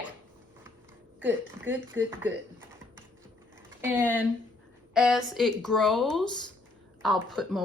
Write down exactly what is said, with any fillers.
Good, good, good, good. And as it grows, I'll put more